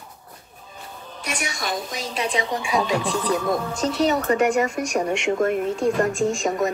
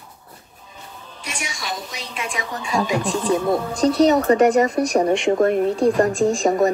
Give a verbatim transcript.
大家好，欢迎大家观看本期节目。今天要和大家分享的是关于地藏经相关的